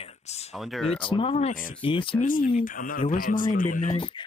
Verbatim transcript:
I wonder. It's Moss. It's me. It was my midnight.